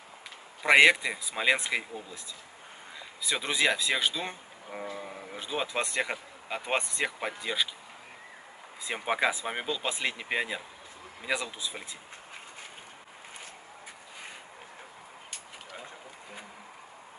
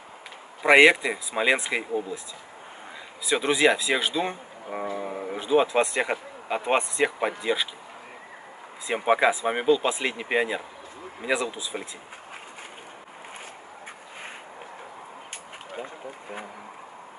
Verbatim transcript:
проекты Смоленской области. Все, друзья, всех жду. Жду от вас всех, от, от вас всех поддержки. Всем пока. С вами был Последний Пионер. Меня зовут Усов Алексей.